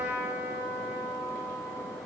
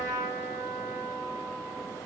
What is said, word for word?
(no speech)